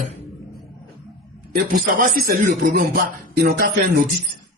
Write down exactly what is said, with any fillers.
Et pour savoir si c'est lui le problème ou pas, ils n'ont qu'à faire un audit.